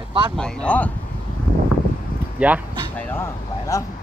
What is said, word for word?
Phát mày đó. Dạ. Này đó khỏe lắm.